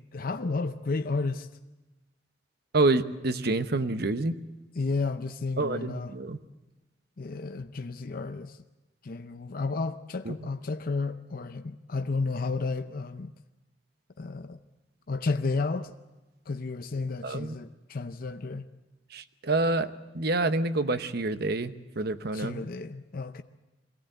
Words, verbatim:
have a lot of great artists. Oh, is, is Jane from New Jersey? Yeah, I'm just seeing it Oh, I right didn't now. know. Yeah, Jersey artist, Jane Remover. I'll, I'll check. I'll check her or him. I don't know how would I um uh or check they out because you were saying that she's Um, a transgender. sh- uh, yeah, I think they go by she or they for their She or pronoun. they. Okay.